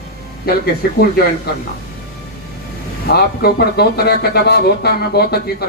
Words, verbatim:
चल के school join करना। आपके ऊपर दो तरह का दबाव होता है, मैं बहुत अच्छी तरह